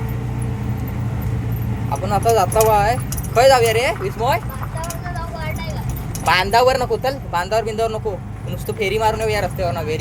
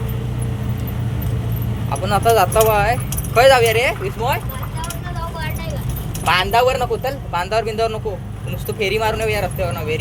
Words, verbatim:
आपण आता जाता बाय खय जाऊया रे विस्मय बांधावर नको चल बांधावर बिंदावर नको नुसतं फेरी मारून येऊया रस्त्यावर ना.